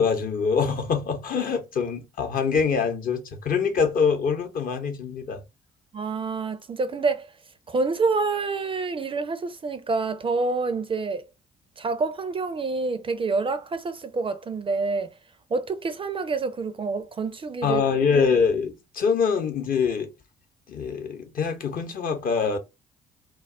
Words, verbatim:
가지고 좀 아 환경이 안 좋죠. 그러니까 또 월급도 많이 줍니다. 아 진짜 근데 건설 일을 하셨으니까 더 인제 작업 환경이 되게 열악하셨을 것 같은데 어떻게 사막에서 그 거 건축 일을 아 예. 저는 인제 이제 대학교 건축학과